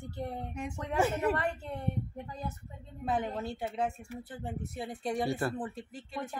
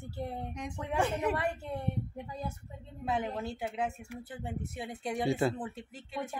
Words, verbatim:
Así que cuídate, no va y que les vaya súper bien. Vale, bonita, gracias. Muchas bendiciones. Que Dios les multiplique.